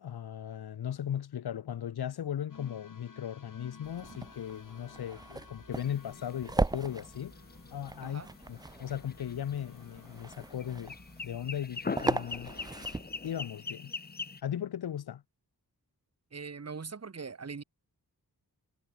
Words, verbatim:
ah, no sé cómo explicarlo, cuando ya se vuelven como microorganismos y que, no sé, como que ven el pasado y el futuro y así, ah, ahí, Ajá. o sea, como que ya me, me, me sacó de, de onda y dije, "Mm, íbamos bien". ¿A ti por qué te gusta? Eh, me gusta porque al inicio